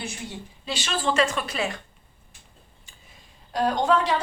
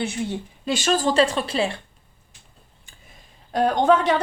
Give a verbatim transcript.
de juillet. Les choses vont être claires. Euh, on va regarder